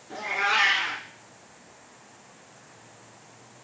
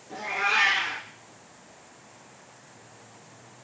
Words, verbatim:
(no speech)